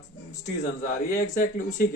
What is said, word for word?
स्टीजन्स आ रही है एग्जैक्टली उसी